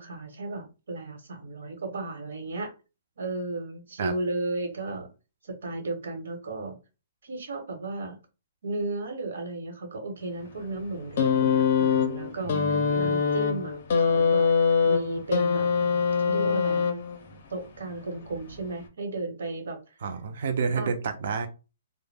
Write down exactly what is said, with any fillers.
ราคาแค่แบบแปลสามร้อยกว่าบาทอะไรเงี้ย เออ คชิรับ ลเลย ก็สไตล์เดียวกัน แล้วก็พี่ชอบแบบว่าเนื้อ หรืออะไรอย่างเงี้ย เขาก็โอเคนะ พวกเนื้อหมู เนื้อวัว แล้วก็น้ำจิ้มอะ เขาแบบมีเป็นแบบ เขาเรียกว่าอะไรอะ โต๊ะกลางกลม ๆ ใช่ไหม ให้เดินไปแบบอ๋อ ให้เดิน ให้ตัเดิก นตักได้